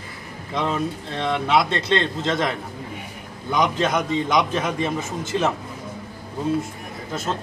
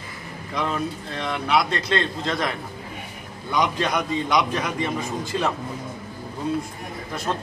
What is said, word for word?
কারণ না দেখলে বোঝা যায় না। লাভ জেহাদি লাভ জেহাদি আমরা শুনছিলাম এবং এটা সত্যি